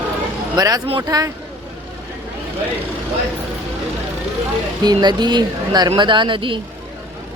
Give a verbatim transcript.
बराच मोठा आहे. ही नदी नर्मदा नदी